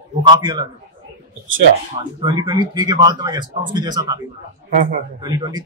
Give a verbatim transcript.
वो काफी अलग है। अच्छा, ट्वेंटी ट्वेंटी थ्री के बाद तो मैं गेस्ट हाउस के जैसा था। Twenty twenty